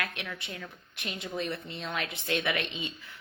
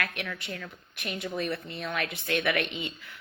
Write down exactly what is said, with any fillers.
interchangeably with meal. I just say that I eat